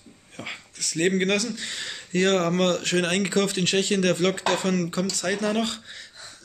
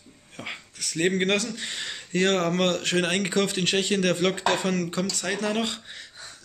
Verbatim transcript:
ja, das Leben genossen. Hier haben wir schön eingekauft in Tschechien. Der Vlog davon kommt zeitnah noch.